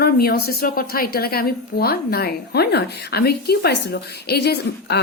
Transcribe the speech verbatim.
মিয়সিছৰ কথা এতিয়ালৈকে আমি পোৱা নাই হয় নহয় আমি কি পাইছিলো এই যে